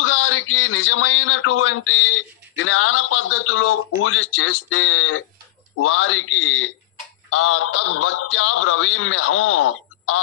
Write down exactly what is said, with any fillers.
గారికి నిజమైనటువంటి జ్ఞాన పద్ధతిలో పూజ చేస్తే వారికి ఆ తద్భక్త్యా బ్రవీమ్యహం